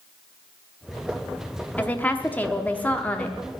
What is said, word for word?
As they passed the table, they saw on it